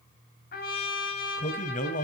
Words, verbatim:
Cookie no longer